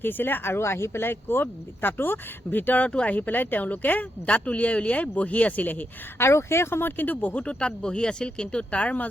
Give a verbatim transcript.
আহিছিলে আৰু আহি পেলাই ক তাতো ভিতৰতো আহি পেলাই তেওঁলোকে দাঁত উলিয়াই উলিয়াই বহি আছিলেহি আৰু সেই সময়ত কিন্তু বহুতো তাত বহি আছিল কিন্তু তাৰ